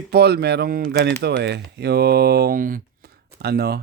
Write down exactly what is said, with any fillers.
Paul, merong ganito eh. Yung, ano,